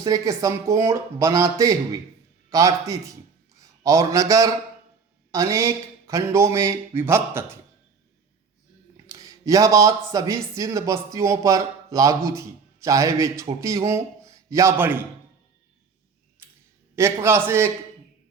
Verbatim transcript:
दूसरे के समकोण बनाते हुए काटती थी और नगर अनेक खंडों में विभक्त थे। यह बात सभी सिंध बस्तियों पर लागू थी, चाहे वे छोटी हों या बड़ी। एक प्रकार से एक